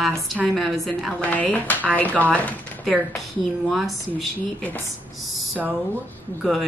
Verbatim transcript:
Last time I was in L A, I got their quinoa sushi. It's so good.